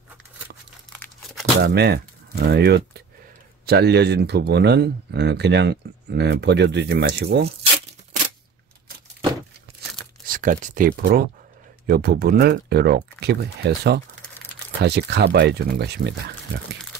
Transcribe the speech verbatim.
그 다음에 요 잘려진 부분은 그냥 버려두지 마시고 스카치 테이프로 요 부분을 이렇게 해서 다시 커버해 주는 것입니다. 이렇게.